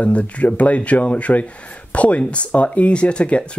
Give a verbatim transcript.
and the blade geometry. Points are easier to get through